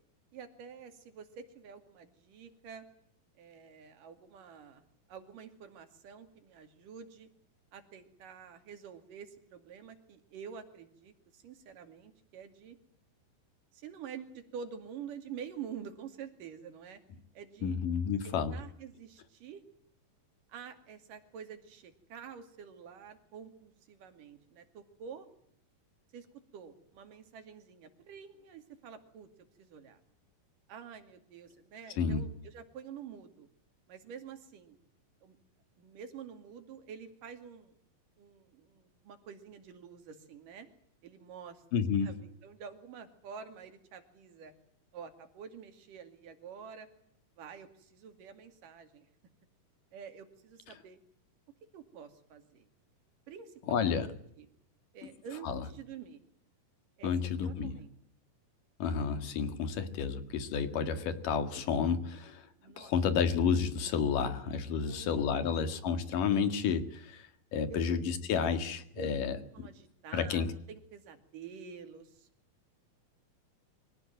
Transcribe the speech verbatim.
E até se você tiver alguma dica, é, alguma, alguma informação que me ajude a tentar resolver esse problema, que eu acredito, sinceramente, que é de... Se não é de todo mundo, é de meio mundo, com certeza, não é? É de Uhum, me fala. tentar resistir a essa coisa de checar o celular compulsivamente, né? Tocou, você escutou uma mensagenzinha, prim, aí você fala: "Putz, eu preciso olhar". Ai, meu Deus, né? Sim. Então eu já ponho no mudo, mas mesmo assim, o mesmo no mudo, ele faz um um um uma coisinha de luz, assim, né? Ele mostra, sabe? Uhum. Então, de alguma forma, ele te avisa: "Ó, acabou de mexer ali agora, vai, eu preciso ver a mensagem". Eh, eu preciso saber o que que eu posso fazer, Olha principalmente, eh, antes fala. de dormir. Esse é o Antes de pior dormir. momento. Aham, sim, com certeza, porque isso daí pode afetar o sono, por conta Nossa, das luzes do celular. As luzes do celular, muito. elas são extremamente, eh, Eu prejudiciais, eh, sono pra quem agitado, tenho pesadelos.